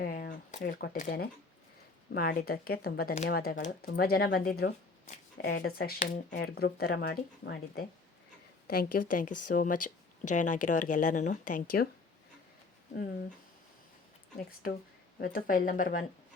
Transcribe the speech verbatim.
ಹೇಳ್ಕೊಟ್ಟಿದ್ದೇನೆ. ಮಾಡಿದ್ದಕ್ಕೆ ತುಂಬ ಧನ್ಯವಾದಗಳು. ತುಂಬ ಜನ ಬಂದಿದ್ದರು, ಎರಡು ಸೆಕ್ಷನ್ ಎರಡು ಗ್ರೂಪ್ ಥರ ಮಾಡಿ ಮಾಡಿದ್ದೆ. Thank you thank you so much join ಆಗಿರೋರಿಗೆಲ್ಲನೂ thank you. Next ಇವತ್ತು ಫೈಲ್ ನಂಬರ್ ಒನ್